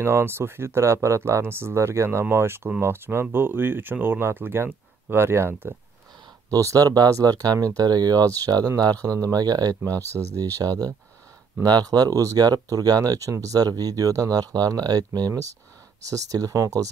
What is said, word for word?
Inon suv filtri apparatlarini sizlarga namoyish qilmoqchiman. Bu uy uchun o'rnatilgan varianti. Do'stlar, ba'zilar kommentariyaga yozishadi, narxini nimaga aytmabsiz deyishadi. Narxlar o'zgarib turgani uchun bizlar videoda narxlarni aytmaymiz. Siz telefon qilsangiz